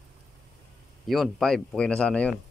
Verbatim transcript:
Yun, five. Okay na sana yun.